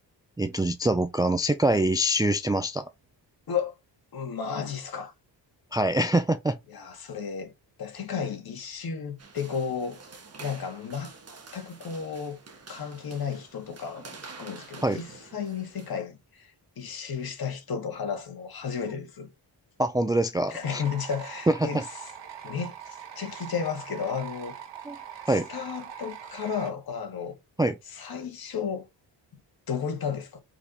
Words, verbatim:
えっと、実は僕、あの、世界一周してました。うわ、マジっすか。はい。いやー、それ、だ世界一周ってこう、なんか全くこう、関係ない人とか思うんですけど、実はい。際に世界一周した人と話すの初めてです。あ、本当ですか。めっちゃ、え、すめっちゃ聞いちゃいますけど、あの、はい。スタートから、あの、はい。最初、どこ行ったんですか？